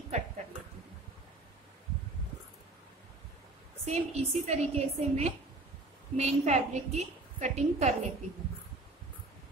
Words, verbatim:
Cut कर लेती हूँ। सेम इसी तरीके से मैं मेन फैब्रिक की कटिंग कर लेती हूँ।